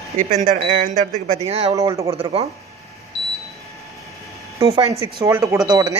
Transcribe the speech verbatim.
இப்போ இந்த இந்த இடத்துக்கு பார்த்தீங்கன்னா எவ்வளோ வோல்ட் கொடுத்துருக்கோம், டூ பாயிண்ட் சிக்ஸ் வோல்ட் கொடுத்த உடனே